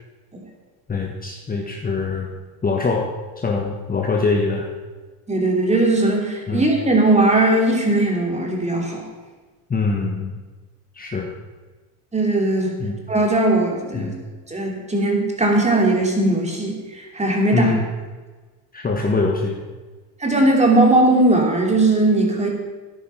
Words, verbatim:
对，维持老少像老少皆宜的。对对对，就是一个人也能玩儿，一群人也能玩儿，就比较好。嗯，是，对对对，嗯说到这儿我这嗯这今天刚下了一个新游戏，还还没打。嗯，是什么游戏？它叫那个猫猫公园儿，就是你可以。